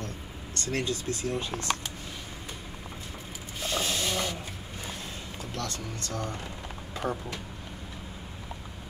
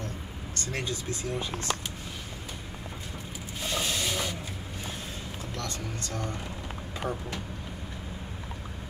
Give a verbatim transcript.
Sinistro Speciosus. Uh, the blossoms are purple.